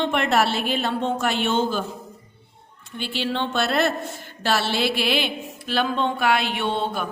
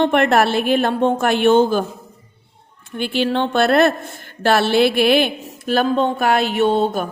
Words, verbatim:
पर डाले गए लंबों का योग, विकिरणों पर डाले गए लंबों का योग।